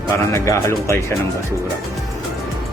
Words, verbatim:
Parang naghahalong kayo siya ng basura.